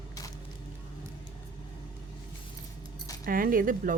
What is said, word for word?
and இது blouse.